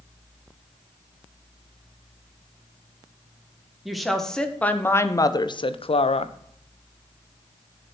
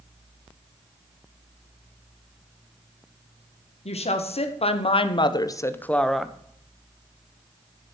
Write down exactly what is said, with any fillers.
"You shall sit by my mother," said Clara.